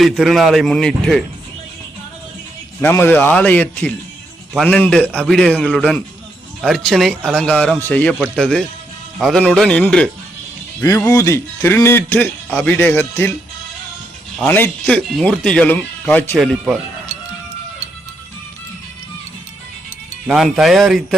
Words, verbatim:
திருநாளை முன்னிட்டு நமது ஆலயத்தில் பன்னெண்டு அபிடேகங்களுடன் அர்ச்சனை அலங்காரம் செய்யப்பட்டது. அதனுடன் இன்று விபூதி திருநீற்று அபிடேகத்தில் அனைத்து மூர்த்திகளும் காட்சியளிப்பார். நான் தயாரித்த